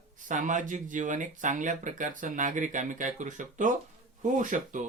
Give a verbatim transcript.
सामाजिक जीवन एक चांगल्या प्रकारचं नागरिक आम्ही काय करू शकतो, होऊ शकतो.